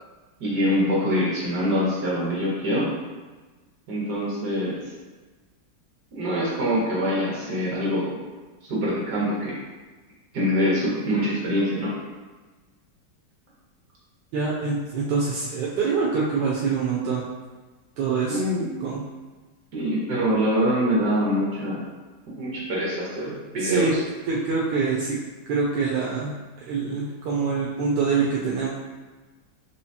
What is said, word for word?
y un poco direccionando hacia donde yo quiero. Entonces, no es como que vaya a ser algo súper de campo que, que me dé su- mucha experiencia, ¿no? Ya, en- entonces, eh, pero igual creo que va a decir un montón todo eso. Mm, Con... y- pero la verdad me da mucha, mucha pereza hacer Sí, videos. que, creo que sí, creo que la, el, como el punto débil que tenemos